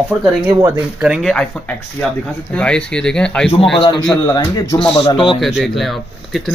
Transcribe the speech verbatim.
Offer करेंगे वो करेंगे आईफोन एक्स। ये आप दिखा सकते हैं गाइस, ये देखें जुम्मा बाजार इंशाल्लाह लगाएंगे, जुम्मा बाजार लगाएंगे, देख लें आप कितने